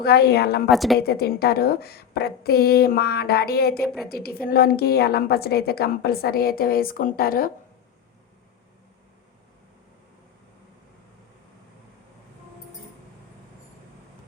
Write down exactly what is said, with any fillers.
ఈ అల్లం పచ్చడి అయితే తింటారు. ప్రతి మా డాడీ అయితే ప్రతి టిఫిన్లోనికి అల్లం పచ్చడి అయితే కంపల్సరీ అయితే వేసుకుంటారు.